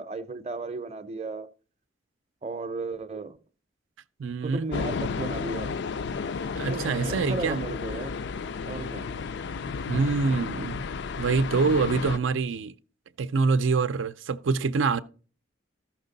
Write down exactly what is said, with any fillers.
Eiffel tower भी बना दिया, और अ, कुतुब हम्म। मीनार तक बना दिया। अच्छा ऐसा है अच्छा लगा क्या? मेरे को यार। और क्या। हम्म। वही तो, अभी तो हमारी टेक्नोलॉजी और सब कुछ कितना